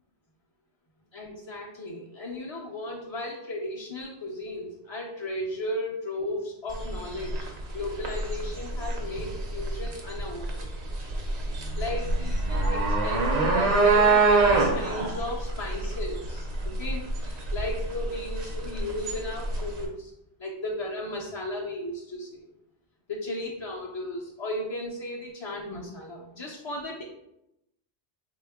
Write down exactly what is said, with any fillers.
Exactly. And you know what? While traditional cuisines are treasure troves of knowledge, globalization has made fusion unavoidable. Like people expect every vast range of spices, okay, like uh, we used to use in our foods, like the garam masala we used to say, the chili powders, or you can say the chaat masala, just for the